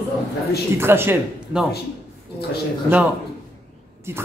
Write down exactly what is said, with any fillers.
Titrachem. Non. Non.